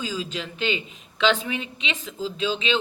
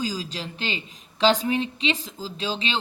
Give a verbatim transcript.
युज्यन्ते कस्मिन् किस उद्योगे